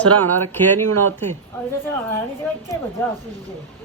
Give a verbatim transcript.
ਸਰਾਣਾ ਰੱਖਿਆ ਨਹੀਂ ਹੋਣਾ ਉੱਥੇ। ਉਹਦਾ ਸਰਾਣਾ ਨਹੀਂ ਸੀ, ਇੱਥੇ ਵੱਜਾ ਸੀ।